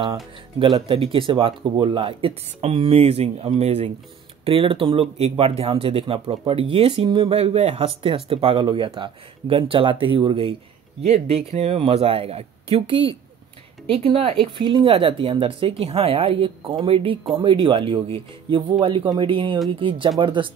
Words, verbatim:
गलत तरीके से बात को बोल रहा है। It's amazing amazing. ट्रेलर तुम लोग एक बार ध्यान से देखना प्रॉपर। ये सीन में भाई भाई हंसते हंसते पागल हो गया था, गन चलाते ही उड़ गई। ये देखने में मज़ा आएगा क्योंकि एक ना एक फीलिंग आ जाती है अंदर से कि हाँ यार ये कॉमेडी कॉमेडी वाली होगी। ये वो वाली कॉमेडी नहीं होगी कि ज़बरदस्त